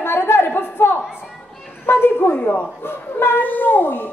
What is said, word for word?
Ma dare per forza. Ma dico io, ma a noi